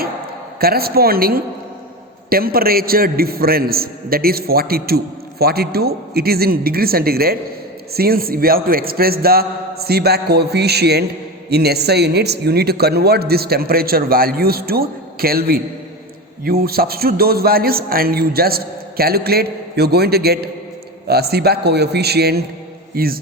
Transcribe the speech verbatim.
corresponding temperature difference, that is forty-two. forty-two, it is in degree centigrade. Since we have to express the Seebeck coefficient in S I units, you need to convert these temperature values to Kelvin. You substitute those values and you just calculate, you're going to get uh, Seebeck coefficient is